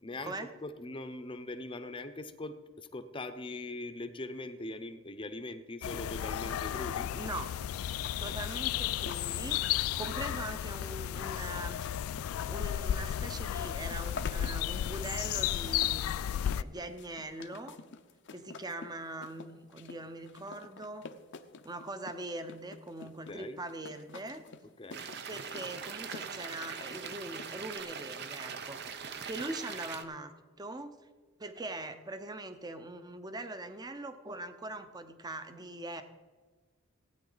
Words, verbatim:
Neanche Come? scott- non, non venivano neanche scott- scottati leggermente gli, ali- gli alimenti, solo totalmente crudi? No, totalmente crudi, compreso anche un, un- una specie di, era un, un budello di, di agnello che si chiama, oddio non mi ricordo, una cosa verde, comunque Ok, trippa verde, ok. perché comunque c'era il rumine, rumine verde, ecco, che lui ci andava matto perché è praticamente un budello d'agnello con ancora un po' di, ca- di